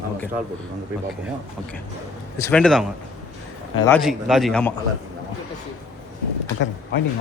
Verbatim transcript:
Okay stall போட்டுருக்கோம், அங்கே போய் பார்ப்போம். ஓகே இட்ஸ் ஃப்ரெண்டு தான் அவங்க லாஜி லாஜி ஆமாம். நல்லா இருக்குங்களா? உட்காருங்க வாங்கிட்டீங்க.